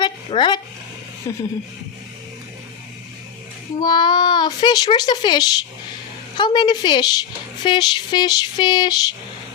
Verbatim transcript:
Rabbit. Wow, fish. Where's the fish? How many fish? Fish, fish, fish.